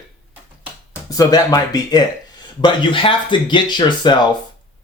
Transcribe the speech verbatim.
So that might be it. But you have to get yourself